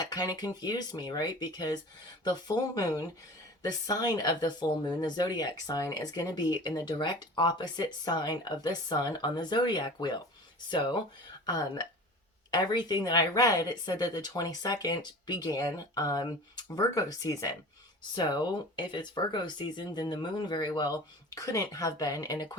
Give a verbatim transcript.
that kind of confused me, right? Because the full moon, the sign of the full moon, the zodiac sign, is going to be in the direct opposite sign of the sun on the zodiac wheel. So, um, everything that I read, it said that the twenty-second began um, Virgo season. So if it's Virgo season, then the moon very well couldn't have been in Aquarius.